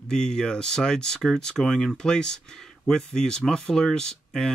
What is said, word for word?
the uh, side skirts going in place with these mufflers, and